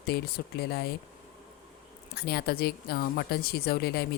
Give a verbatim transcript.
तेल सुटलेलं आहे आणि आता जे मटण शिजवलेलं आहे मी